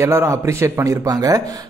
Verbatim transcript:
எல்லாரும் அப்ரிஷியேட் பண்ணியிருப்பாங்க.